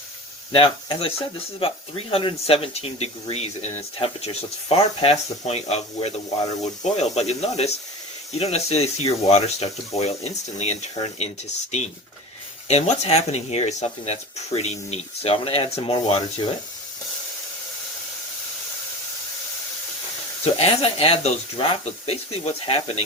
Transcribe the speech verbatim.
Now, as I said, this is about three hundred seventeen degrees in its temperature, so it's far past the point of where the water would boil, but you'll notice you don't necessarily see your water start to boil instantly and turn into steam. And what's happening here is something that's pretty neat. So I'm going to add some more water to it. So as I add those droplets, basically what's happening